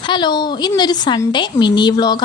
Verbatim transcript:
hello, ഇന്നൊരു Sunday mini vlog